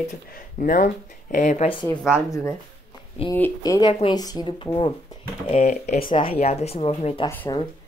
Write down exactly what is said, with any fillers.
não é, vai ser válido, né? E ele é conhecido por é, essa arriada, essa movimentação